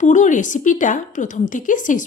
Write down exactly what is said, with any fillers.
পুরো রেসিপিটা প্রথম থেকে শেষ